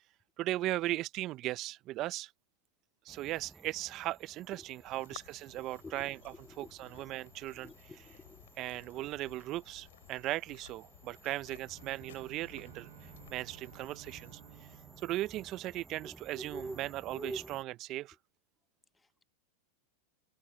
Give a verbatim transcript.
Today we have a very esteemed guest with us. So yes, it's how, it's interesting how discussions about crime often focus on women, children, and vulnerable groups, and rightly so. But crimes against men, you know, rarely enter mainstream conversations. So do you think society tends to assume men are always strong and safe?